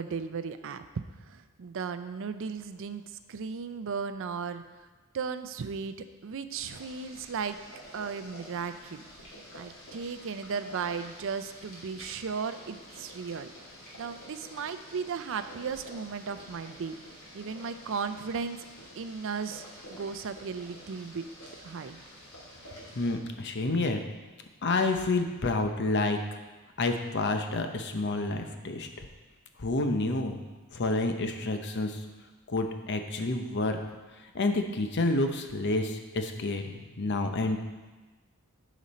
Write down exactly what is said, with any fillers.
delivery app. The noodles didn't scream, burn, or turn sweet, which feels like a miracle. I take another bite just to be sure it's real. Now, this might be the happiest moment of my day. Even my confidence in us goes up a little bit high. Hmm, same here. I feel proud like I passed a small life test. Who knew following instructions could actually work? And the kitchen looks less scary now. And